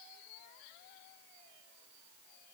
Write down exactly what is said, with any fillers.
(no speech)